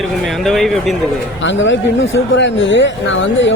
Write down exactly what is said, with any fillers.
இருக்குமே அந்த வைப் எப்படி இருந்தது? அந்த வைப் இன்னும் சூப்பரா இருந்தது. நான் வந்து